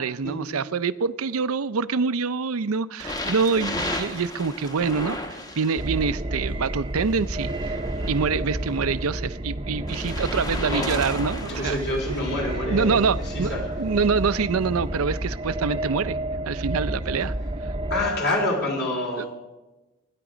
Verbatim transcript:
¿no? O sea, fue de, ¿por qué lloró? ¿Por qué murió? Y no, no, y, y es como que bueno, ¿no? Viene, viene este Battle Tendency y muere, ves que muere Joseph y, y, y sí, otra vez la vi llorar, ¿no? O sea, Joseph no muere, muere. No, no, no, no, no, no, sí, no, no, no, pero ves que supuestamente muere al final de la pelea. Ah, claro, cuando...